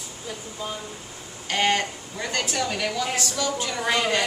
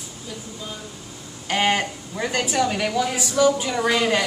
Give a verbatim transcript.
At, where did they tell me? They want the smoke generated at